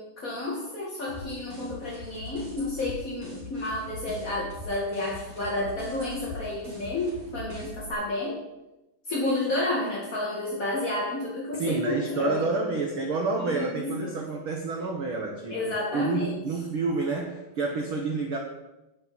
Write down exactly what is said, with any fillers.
Câncer, só que não contou pra ninguém. Não sei que, que mal desse asiático guardado da doença pra ele mesmo. Foi a menina ficar sabendo. Segundo de dorama, né? Tô falando disso baseado em tudo que eu sei. Sim, na história doramesca. É igual a novela, tem coisa que isso acontece na novela. Tipo, exatamente. No, no filme, né? Que a pessoa desliga